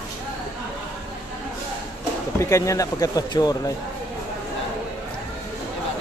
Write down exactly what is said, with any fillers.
Tapi kayaknya nggak pakai tocor lah.